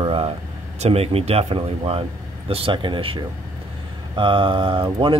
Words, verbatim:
uh, to make me definitely want the second issue. Uh, one